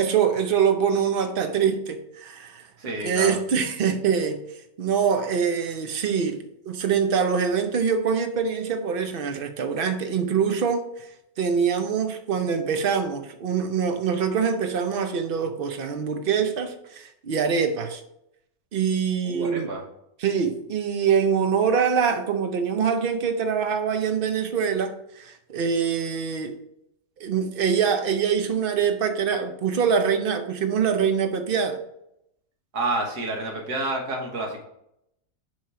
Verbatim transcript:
Eso, eso lo pone uno hasta triste. Sí, este, no, eh, sí, frente a los eventos yo cogí experiencia por eso en el restaurante. Incluso teníamos, cuando empezamos, un, no, nosotros empezamos haciendo dos cosas, hamburguesas y arepas. Y, arepa. Sí, y en honor a la, como teníamos a alguien que trabajaba allá en Venezuela, eh, ella, ella hizo una arepa que era, puso la reina, pusimos la reina pepiada. Ah, sí, la reina pepiada acá es un clásico.